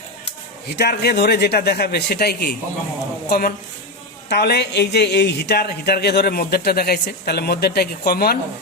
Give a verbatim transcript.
হিটারকে ধরে যেটা দেখাবে সেটাই কি কমন। তাহলে এই যে এই হিটার হিটারকে ধরে মধ্যেরটা দেখাইছে, তাহলে মধ্যেরটা কি কমন,